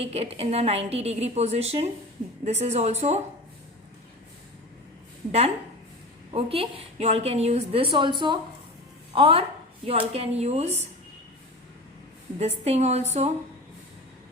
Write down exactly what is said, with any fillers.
Take it in the ninety degree position. This is also done. Okay, you all can use this also, or you all can use this thing also.